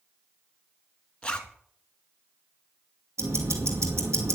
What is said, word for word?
(no speech)